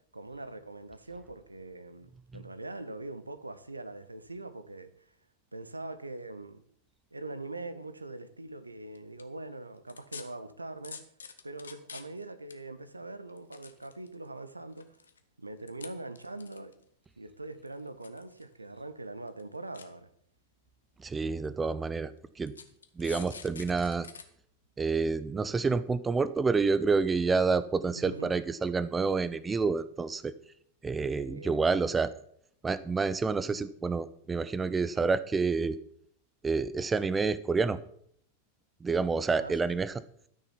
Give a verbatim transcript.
como una recomendación, porque en realidad lo vi un poco así a la defensiva, porque pensaba que era un anime mucho del estilo que digo, bueno, capaz que no va a gustarme, pero a medida que empecé a verlo, con los capítulos avanzando, me terminó enganchando y estoy esperando con ansias que arranque la nueva temporada. Sí, de todas maneras, porque digamos termina, eh, no sé si era un punto muerto, pero yo creo que ya da potencial para que salgan nuevos enemigos, entonces eh, yo igual, o sea, más, más encima no sé si, bueno, me imagino que sabrás que eh, ese anime es coreano, digamos, o sea, el anime ja-